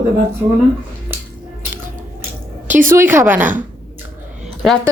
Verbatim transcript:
ভাত খাবো না, কিছুই খাবা না রাতে।